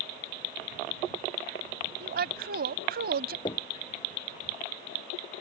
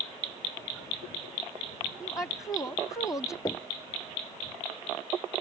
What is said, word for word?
You are cruel, cruel.